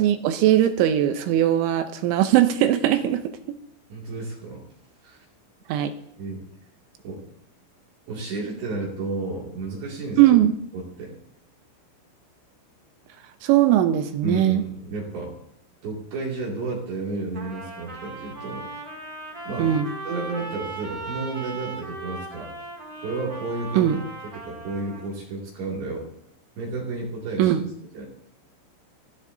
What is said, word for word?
に教えるという素養は備わってないので。本当ですか？はい。えこう教えるってなると難しいんですよ、うん、ここって。そうなんですね。うん、やっぱ読解じゃどうやったら読めるようになりますかっていうと、まあ、うん、働かなったら例えばこの問題だったらどうですか、これはこういうこととかこういう公式を使うんだよ、明確に答えを示すみたいな。